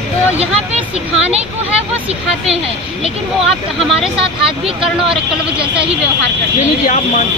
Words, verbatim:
तो यहाँ पे सिखाने को है वो सिखाते हैं, लेकिन वो आप हमारे साथ आज भी कर्ण और एकलव्य जैसा ही व्यवहार करते हैं। आप